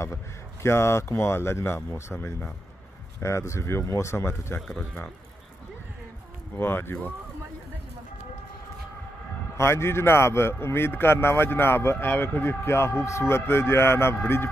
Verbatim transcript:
अब क्या कमाल है जनाब मौसम है जनाब, है तुम व्यू मौसम है तो चेक करो जनाब, वाह जी वाह। हाँ जी जनाब, उम्मीद करना वा जनाब ए वेखो जी क्या खूबसूरत जो है ना ब्रिज